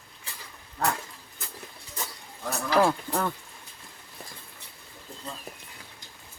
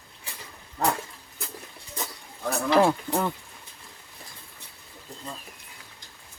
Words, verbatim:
Ah. Oh, oh.